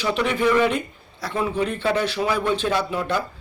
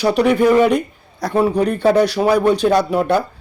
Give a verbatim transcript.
সতেরোই ফেব্রুয়ারি, এখন ঘড়ি কাটার সময় বলছে রাত নটা।